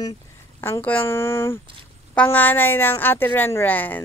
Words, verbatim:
Ang kung panganay ng Ate Renren.